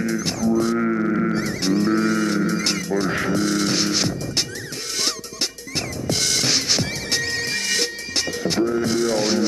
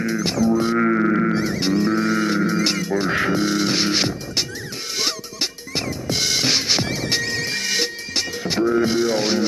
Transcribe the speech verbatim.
Spray me all